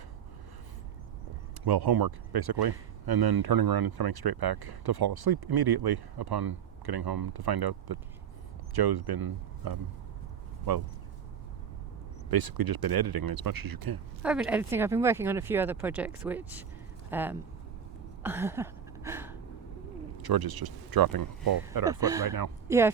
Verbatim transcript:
well, homework basically, and then turning around and coming straight back to fall asleep immediately upon getting home to find out that Joe's been, um, well, basically just been editing as much as you can. I've been editing. I've been working on a few other projects, which um, George is just dropping ball at our foot right now. Yeah,